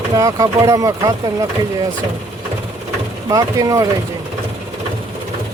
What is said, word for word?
આખા પડામાં ખાતર નાખી જાય અસર, બાકી ન રહી જાય.